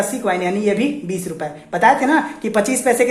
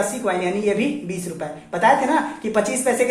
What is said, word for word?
अस्सी कॉइन यानी ये भी बीस रुपए। बताए थे ना कि पच्चीस पैसे